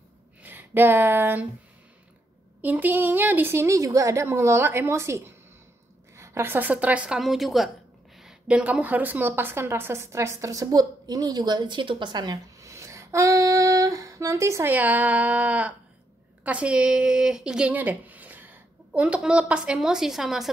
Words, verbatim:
Dan intinya di sini juga ada mengelola emosi, rasa stres kamu juga, dan kamu harus melepaskan rasa stres tersebut. Ini juga di situ pesannya. Uh, nanti saya kasih I G-nya deh. Untuk melepas emosi sama